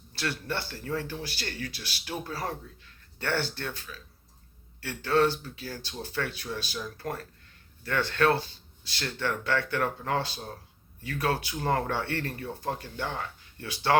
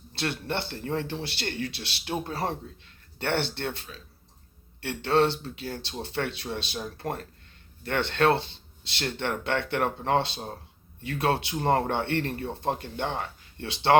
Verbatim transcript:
just nothing. You ain't doing shit. You just stupid hungry. That's different. It does begin to affect you at a certain point. There's health shit that'll back that up, and also, you go too long without eating, you'll fucking die. You'll starve.